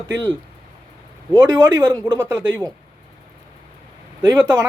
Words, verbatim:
ஓடி ஓடி வரும் குடும்பத்தில் தெய்வம் தெய்வத்தை